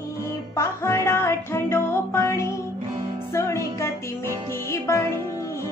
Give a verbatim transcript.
पहाड़ा ठंडो पानी सोने कती मीठी बणी।